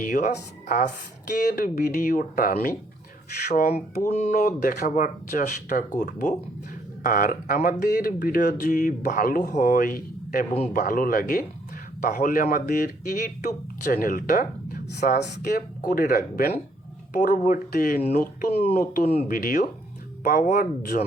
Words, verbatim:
Viewers, আজকের ভিডিওটা আমি সম্পূর্ণ দেখাবার চেষ্টা করব। আর আমাদের ভিডিও যদি ভালো হয় এবং ভালো লাগে তাহলে আমাদের ইউটিউব চ্যানেলটা সাবস্ক্রাইব করে রাখবেন পরবর্তী নতুন নতুন ভিডিও পাওয়ার জন্য।